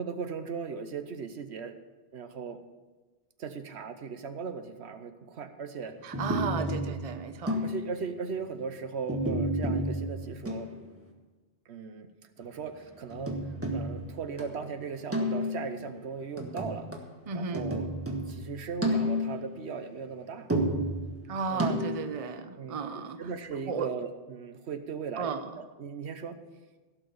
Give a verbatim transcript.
做的过程中有一些具体细节，然后再去查这个相关的问题反而会更快，而且啊，对对对，没错。而且而且而且有很多时候，呃，这样一个新的技术，嗯，怎么说，可能呃脱离了当前这个项目到下一个项目中又用不到了，然后其实深入掌握它的必要也没有那么大。啊，对对对，嗯，嗯，真的是一我个嗯会对未来，嗯。你你先说。